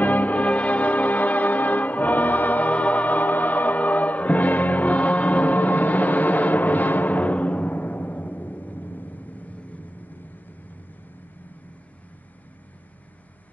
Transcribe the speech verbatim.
(no speech)